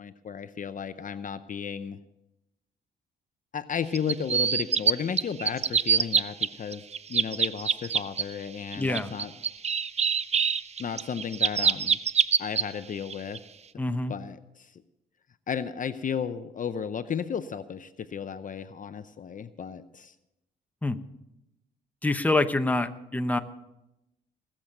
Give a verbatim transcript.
point where I feel like I'm not being I I feel like a little bit ignored, and I feel bad for feeling that because, you know, they lost their father, and Yeah. that's not not something that um I've had to deal with, Mhm. but I don't I feel overlooked, and it feels selfish to feel that way, honestly, but Hmm. Do you feel like you're not you're not